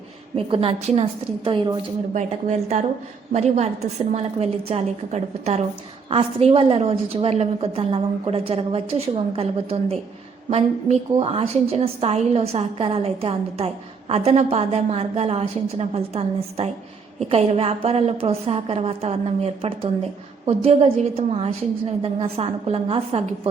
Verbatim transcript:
మీకు నచ్చిన స్త్రీతో ఈరోజు మీరు బయటకు వెళ్తారు, మరియు వారితో సినిమాలకు వెళ్ళి జాలీగా గడుపుతారు. ఆ స్త్రీ వల్ల రోజు చివరిలో మీకు ధనలాభం కూడా జరగవచ్చు, శుభం కలుగుతుంది. మన్ మీకు ఆశించిన స్థాయిలో సహకారాలు అయితే అందుతాయి. అదనపు ఆదాయ మార్గాలు ఆశించిన ఫలితాలను ఇస్తాయి. ఇక ఈ వ్యాపారాల్లో ప్రోత్సాహకర వాతావరణం ఏర్పడుతుంది. ఉద్యోగ జీవితం ఆశించిన విధంగా సానుకూలంగా సాగిపోతుంది.